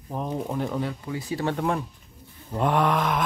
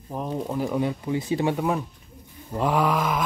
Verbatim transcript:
Wow, ondel-ondel polisi teman-teman. Wah.